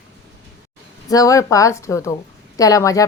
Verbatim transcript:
जवळपास ठेवतो. त्याला माझ्या